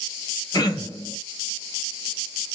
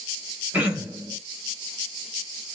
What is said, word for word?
(no speech)